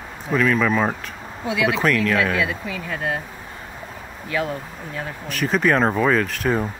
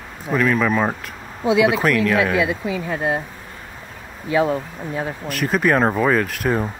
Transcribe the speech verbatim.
What do you mean by marked? Well, the oh, other the queen, queen yeah, had, yeah, yeah, the queen had a yellow on the other one. She could be on her voyage too.